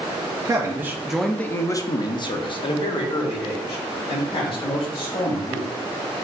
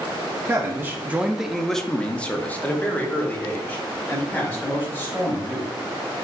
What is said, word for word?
Cavendish joined the English Marine Service at a very early age and passed a most stormy youth.